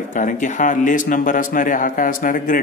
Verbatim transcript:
कारण की हा लेस नंबर असणार आहे, हा काय असणार आहे, ग्रेटर